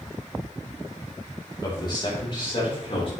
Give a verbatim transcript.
of the second set of kilns